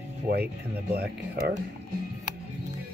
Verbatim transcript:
white and the black car.